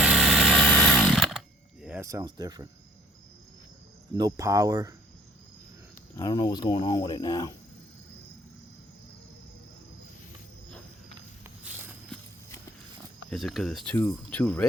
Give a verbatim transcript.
Yeah, that sounds different. No power. I don't know what's going on with it now. Is it because it's too too rich?